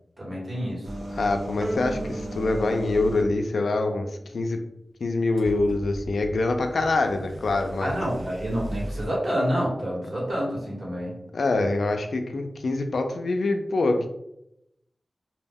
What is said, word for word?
Também tem isso. Ah, pô, mas você acha que se tu levar em euro ali, sei lá, uns quinze quinze mil euros, assim, é grana pra caralho, né? Claro, Ah, mas. não, aí não nem precisa tanto, não, não precisa tanto assim também. É, eu acho que com quinze pau tu vive, pô,